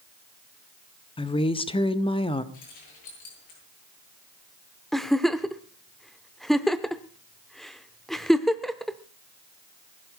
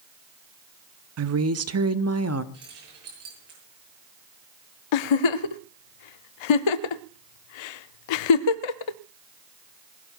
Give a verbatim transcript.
I raised her in my arms.